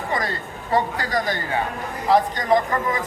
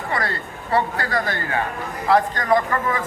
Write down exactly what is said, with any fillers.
করে বক্তৃতা দেয় না। আজকে লক্ষ্য করে